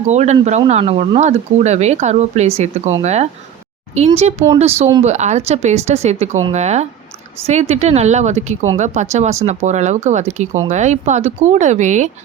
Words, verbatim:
Golden brown ஆன உடனே அது கூடவே கருவேப்பிலையை சேர்த்துக்கோங்க. இஞ்சி பூண்டு சோம்பு அரைச்ச பேஸ்ட்டை சேர்த்துக்கோங்க. சேர்த்துட்டு நல்லா வதக்கிக்கோங்க. பச்சை வாசனை போகிற அளவுக்கு வதக்கிக்கோங்க. இப்போ அது கூடவே